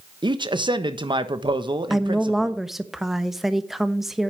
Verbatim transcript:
Each ascended to my proposal. In I'm principle. No longer surprised that he comes here